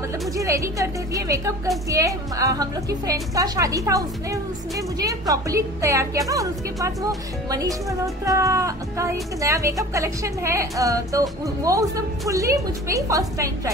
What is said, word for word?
मतलब मुझे रेडी कर देती है, मेकअप करती है। हम लोग की फ्रेंड का शादी था, उसने उसने मुझे प्रॉपर्ली तैयार किया था और उसके पास वो मनीष मल्होत्रा का एक नया मेकअप कलेक्शन है, तो वो उसने फुल्ली मुझ पे ही फर्स्ट टाइम ट्राई